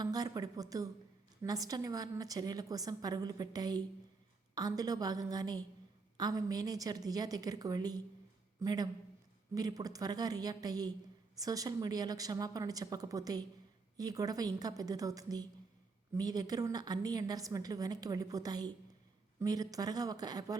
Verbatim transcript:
కంగారు పడిపోతూ నష్ట నివారణ చర్యల కోసం పరుగులు పెట్టాయి. అందులో భాగంగానే ఆమె మేనేజర్ దియా దగ్గరకు వెళ్ళి, మేడం, మీరు ఇప్పుడు త్వరగా రియాక్ట్ అయ్యి సోషల్ మీడియాలో క్షమాపణలు చెప్పకపోతే ఈ గొడవ ఇంకా పెద్దదవుతుంది. మీ దగ్గర ఉన్న అన్ని ఎండార్స్మెంట్లు వెనక్కి వెళ్ళిపోతాయి. మీరు త్వరగా ఒక అపాలజీ